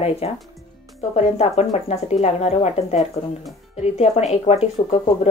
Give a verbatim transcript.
करायच्या. तोपर्यंत आपण मटणासाठी लागणारं वाटण तयार करून घेऊ. तर इथे आपण एक वाटी सुकं खोबरं